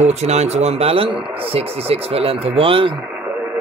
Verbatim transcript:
forty-nine to one balance, sixty-six foot length of wire.